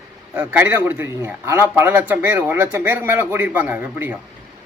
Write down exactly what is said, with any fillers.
கடிதம் கொடுத்துருக்கீங்க. ஆனால் பல லட்சம் பேர், ஒரு லட்சம் பேருக்கு மேலே கூடியிருப்பாங்க எப்படியும்.